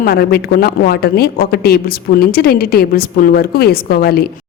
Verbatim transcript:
మరగబెట్టుకున్న వాటర్ని ఒక table spoon నుంచి రెండు టేబుల్ స్పూన్ల వరకు వేసుకోవాలి.